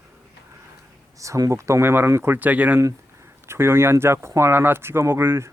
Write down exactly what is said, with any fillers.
성북동 메마른 골짜기에는 조용히 앉아 콩알 하나 찍어 먹을